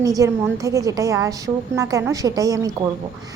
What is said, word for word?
নিজের মন থেকে যেটাই আসুক না কেন সেটাই আমি করব।